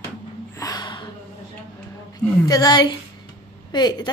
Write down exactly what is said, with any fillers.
Trời ơi.